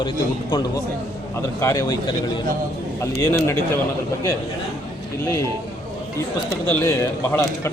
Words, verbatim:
ರೀತಿ ಉಟ್ಕೊಂಡವು ಅದರ ಕಾರ್ಯವೈಖರಿಗಳೇನು ಅಲ್ಲಿ ಏನೇನು ನಡೀತೇವೆ ಅನ್ನೋದ್ರ ಬಗ್ಗೆ ಇಲ್ಲಿ ಈ ಪುಸ್ತಕದಲ್ಲಿ ಬಹಳ